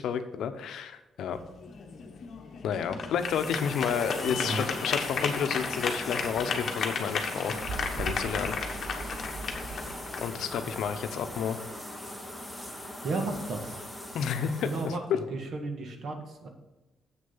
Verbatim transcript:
Verrückt, oder? Ja. Naja, vielleicht sollte ich mich mal, jetzt statt, statt vor Hunde zu sitzen, sollte ich vielleicht mal rausgehen und versuchen, meine Frau kennenzulernen. Und das, glaube ich, mache ich jetzt auch nur. Ja, mach das. Genau, mach das. Geh schön in die Stadt.